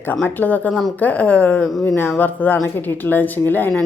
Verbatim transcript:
മറ്റുള്ളതൊക്കെ നമുക്ക് പിന്നെ വറുത്തതാണ് കിട്ടിയിട്ടുള്ളതെന്ന് വെച്ചെങ്കിൽ അതിനനുസരിച്ച്